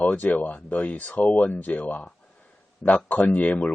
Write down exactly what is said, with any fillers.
어제와 너희 서원제와 낙헌 예물